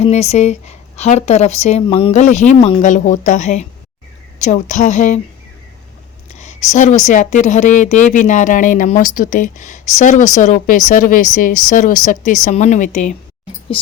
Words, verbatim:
रहने से हर तरफ से मंगल ही मंगल होता है। चौथा है सर्वस्यातिर हरे देवी नारायणे नमोस्तुते सर्वस्वरूपे सर्वेशे सर्वशक्ति समन्विते। इस